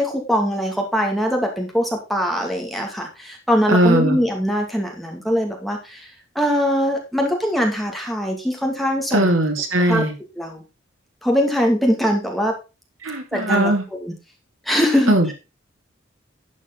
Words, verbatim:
คูปองอะไรเขาไป น่าจะแบบเป็นพวกสปา อะไรอย่างเงี้ยค่ะ ตอนนั้นเราก็ไม่ได้มีเออ อำนาจขนาดนั้น ก็เลยแบบว่า เอ่อ มันก็เป็นงานท้าทายที่ค่อนข้างสเออ ่งผลใชสุขภาพจิ่ ตเรา เพราะเป็นคาน เป็นการแบบว่า จัดกอะฮารกับคะ น เออ